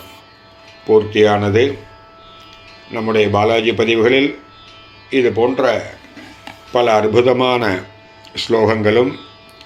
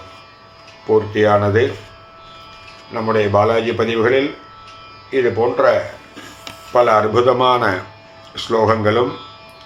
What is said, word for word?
பூர்த்தியானது. நம்முடைய பாலாஜி பதிவுகளில் இது போன்ற பல அற்புதமான ஸ்லோகங்களும்